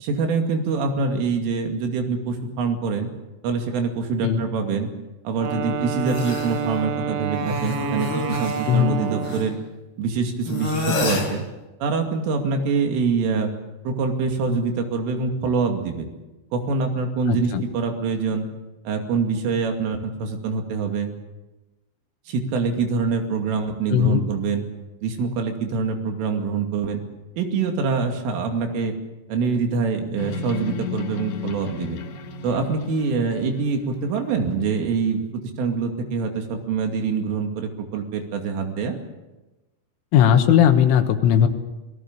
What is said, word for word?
সেখানেও কিন্তু আপনার এই যে যদি আপনি পশু ফার্ম করেন, তাহলে সেখানে পশু হুম। ডাক্তার পাবেন। আবার যদি কৃষি জাতীয় কোনো ফার্মের কথা ভেবে থাকেন, সেখানে কৃষি সম্প্রসারণ অধিদপ্তরের বিশেষ কিছু বিশেষজ্ঞ আছে। তারাও কিন্তু আপনাকে এই আ প্রকল্পে সহযোগিতা করবে এবং ফলো-আপ দিবে। কখন আপনার কোন আচ্ছা। জিনিসটি করা প্রয়োজন, আ কোন বিষয়ে আপনার সচেতন হতে হবে। শীতকালে কি ধরনের প্রোগ্রাম আপনি হু, গ্রহণ হু। করবেন, গ্রীষ্মকালে কি ধরনের প্রোগ্রাম গ্রহণ করবেন। এটিও তারা সা আপনাকে আ নির্দ্বিধায় এ সহযোগিতা করবে এবং ফলো-আপ দিবে। তো আপনি কি অ্যা এটি করতে পারবেন? যে এই প্রতিষ্ঠানগুলো থেকে হয়তো স্বল্পমেয়াদী ঋণ গ্রহণ করে প্রকল্পের কাজে হাত দেয়া? হ্যাঁ, আসলে আমি না কখনো এভাবে